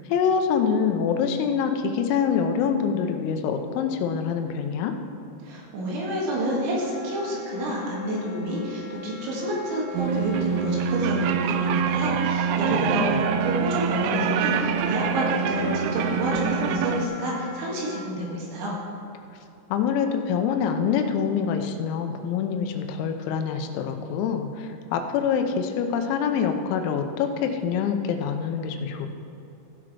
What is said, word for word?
해외에서는 어르신이나 기기 사용이 어려운 분들을 위해서 어떤 지원을 하는 편이야? 어, 해외에서는 헬스 키오스크나 안내 도우미, 또 기초 스마트폰 교육 등으로 접근성을 높이는데요. 예를 들어 공포 호주 병원에서는 예약과 결제를 직접 도와주는 안내 서비스가 상시 제공되고 있어요. 아무래도 병원에 안내 도우미가 있으면 부모님이 좀 덜 불안해하시더라고. 앞으로의 기술과 사람의 역할을 어떻게 균형 있게 나누는 게 좀 좋을까?